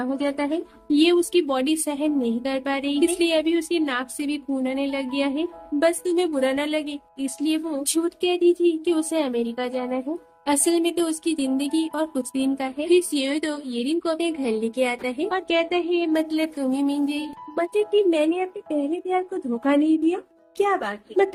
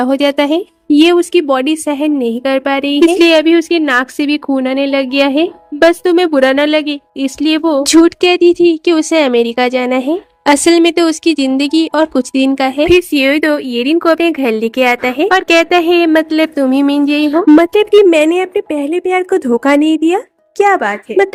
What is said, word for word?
हो जाता है। ये उसकी बॉडी सहन नहीं कर पा रही है, इसलिए अभी उसके नाक से भी खून आने लग गया है। बस तुम्हें बुरा न लगे इसलिए वो झूठ कहती थी कि उसे अमेरिका जाना है, असल में तो उसकी जिंदगी और कुछ दिन का है। फिर सियोदो येरिन को अपने घर लेके आता है और कहता है मतलब तुम ही मिंजे हो, मतलब कि मैंने अपने पहले प्यार को धोखा नहीं दिया। क्या बात है।